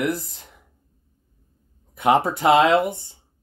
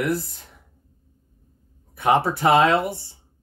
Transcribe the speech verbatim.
is copper tiles,